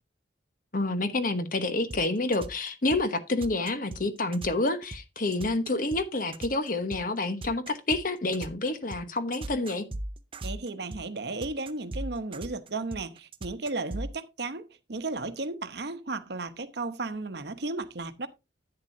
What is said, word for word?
Ờ, mấy cái này mình phải để ý kỹ mới được. Nếu mà gặp tin giả mà chỉ toàn chữ á, thì nên chú ý nhất là cái dấu hiệu nào á bạn trong cái cách viết á, để nhận biết là không đáng tin vậy? Vậy thì bạn hãy để ý đến những cái ngôn ngữ giật gân nè, những cái lời hứa chắc chắn, những cái lỗi chính tả hoặc là cái câu văn mà nó thiếu mạch lạc đó.